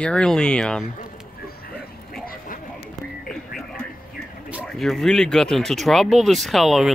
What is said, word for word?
Gary Liam, you really got into trouble this Halloween.